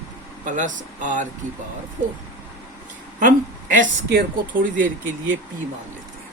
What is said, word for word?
Plus are की power four. हम S square को थोड़ी देर के लिए पी मान लेते हैं।